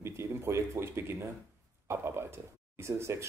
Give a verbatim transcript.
mit jedem Projekt, wo ich beginne, abarbeite. Diese sechs